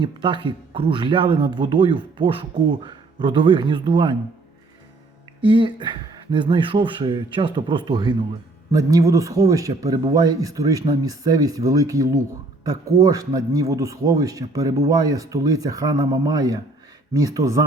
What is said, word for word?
птахи кружляли над водою в пошуку родових гніздувань. І, не знайшовши, часто просто гинули. На дні водосховища перебуває історична місцевість Великий Луг. Також на дні водосховища перебуває столиця хана Мамая, місто Зам.